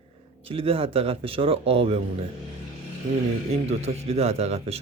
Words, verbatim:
کلید حداقل فشار آبمونه. می‌بینید این دوتا کلید حداقل فشار